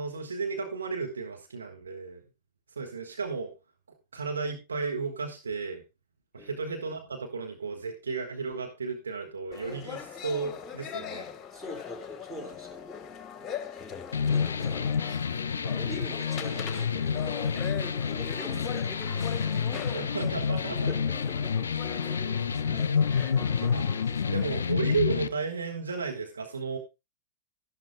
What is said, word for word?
自然に囲まれるっていうのが好きなので、そうですね。しかも体いっぱい動かして、ヘトヘトなったところにこう絶景が広がってるってなると、より一層ですね。そうそうそうそうなんですよ。え？ヘトヘトなったから。まあオリーブのが一番楽しいけど。ああ、ええ。でもオリーブも大変じゃないですか。その